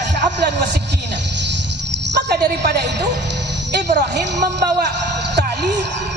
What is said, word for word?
hablan wa sikina. Maka daripada itu Ibrahim membawa tali